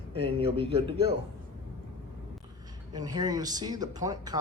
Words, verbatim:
and you'll be good to go. And here you see the point